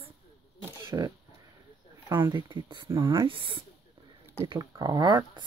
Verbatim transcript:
which uh, found it it's nice. Little cards.